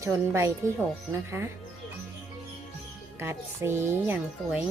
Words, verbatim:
ชนใบที่หกนะคะกัดสีอย่างสวย